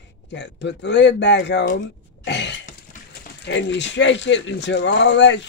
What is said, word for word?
You got to put the lid back on, and you shake it until all that